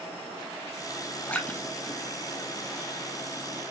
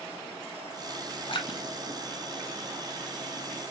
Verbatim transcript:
(no speech)